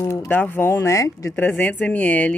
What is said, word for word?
da Avon, né? De trezentos mililitros.